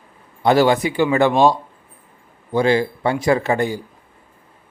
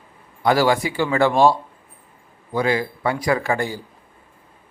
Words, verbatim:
அது வசிக்கும் இடமோ ஒரு பஞ்சர் கடையில்.